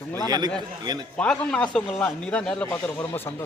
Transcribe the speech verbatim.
இவங்கெல்லாம் எனக்கு எனக்கு பார்க்கணும்னு ஆசை. உங்களாம் இன்னைக்கு தான் நேரில் பார்த்து ரொம்ப ரொம்ப சந்தோஷம்.